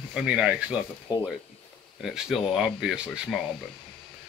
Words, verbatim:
I mean, I still have to pull it, and it's still obviously small, but